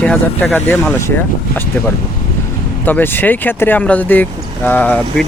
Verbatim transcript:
হাজার টাকা দিয়ে মালয়েশিয়া আসতে পারবো। তবে সেই ক্ষেত্রে আমরা যদি